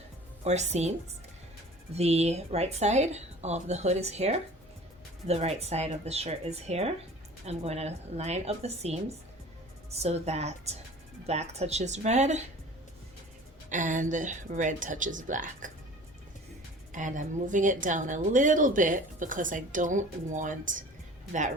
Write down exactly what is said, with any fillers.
or seams. The right side of the hood is here. The right side of the shirt is here. I'm going to line up the seams so that black touches red and red touches black. And I'm moving it down a little bit because I don't want that